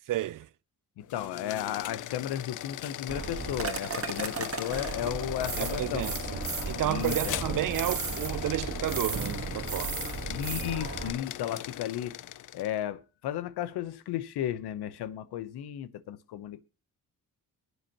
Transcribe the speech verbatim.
Sei. Então, é, a- as câmeras do filme são em primeira pessoa. Essa primeira pessoa é, o, é a É a sensação. presença. Então a presença Isso, também é o, o telespectador, né? De certa forma. isso, isso. Ela fica ali é, fazendo aquelas coisas clichês, né? Mexendo uma coisinha, tentando se comunicar.